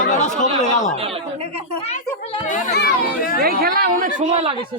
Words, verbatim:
এই খেলা অনেক সময় লাগে।